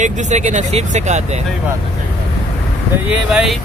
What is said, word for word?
एक दूसरे के नसीब से कहते हैं। सही बात है, सही बात है। तो ये भाई